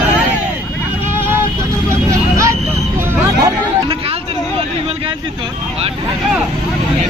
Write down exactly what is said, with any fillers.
ಕಾಲ್ತಿತ್ತು